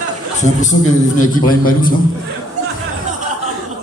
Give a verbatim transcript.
J'ai l'impression qu'elle est venue avec Ibrahim Malouf, non?